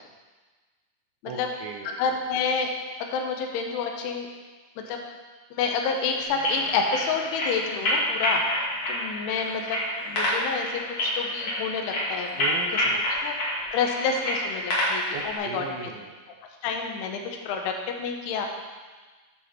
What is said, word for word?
मतलब ओके। अगर मैं अगर मुझे बिंज वॉचिंग मतलब मैं अगर एक साथ एक एपिसोड भी देख लूँ ना पूरा, तो मैं मतलब मुझे ना ऐसे कुछ तो भी होने लगता है, कैसे ओके, बोलते हैं वो, रेस्टलेसनेस होने लगती है कि oh my okay. God, waste so much time, मैंने कुछ प्रोडक्टिव नहीं किया।